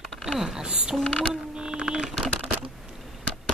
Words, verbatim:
Ah, so money.